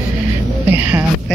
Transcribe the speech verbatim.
They have